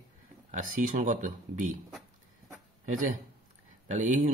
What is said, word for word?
আর C সমান কত B, ঠিক আছে? তাহলে এই